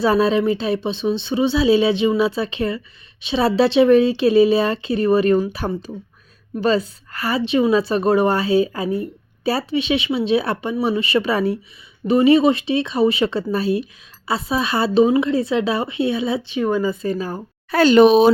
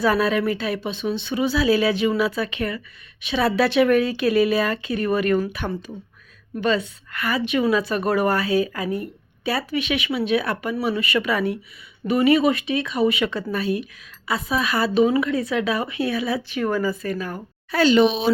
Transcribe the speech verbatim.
जाणाऱ्या मिठाईपासून सुरू झालेल्या जीवनाचा खेळ श्राद्धाच्या वेळी केलेल्या खिरीवर येऊन थांबतो. बस हाच जीवनाचा गोडवा आहे. आणि त्यात विशेष म्हणजे आपण मनुष्य प्राणी दोन्ही गोष्टी खाऊ शकत नाही, असा हा दोन घडीचा डाव, याला जीवन असे नाव. हॅलो